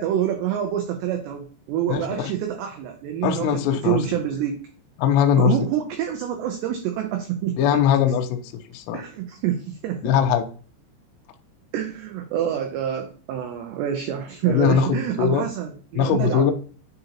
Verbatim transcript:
هو بيقول لك اه بوست ثلاثه اهو وبقى اكشلي ثلاثه احلى لان ارسنال صفر الشامبيونز ليج. عم هذا من ارسنال هو كيف سبب ارسنال؟ مش تقال ارسنال يا عم هذا من ارسنال صفر الصراحه يا هالحاجه. اه اه ماشي يا عم ناخذ ناخذ بطوله